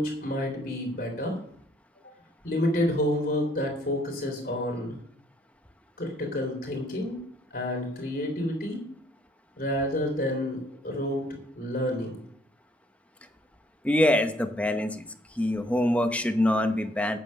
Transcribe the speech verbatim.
Which might be better. Limited homework that focuses on critical thinking and creativity rather than rote learning. Yes, the balance is key. Homework should not be banned